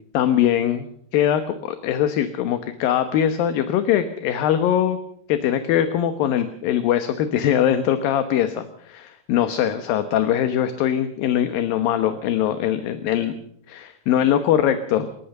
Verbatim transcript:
También queda, co- es decir, como que cada pieza, yo creo que es algo que tiene que ver como con el, el hueso que tiene adentro cada pieza. No sé, o sea, tal vez yo estoy en lo, en lo malo, en lo, en, en el- no en lo correcto.